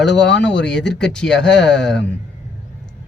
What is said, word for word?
வலுவான ஒரு எதிர்க்கட்சியாக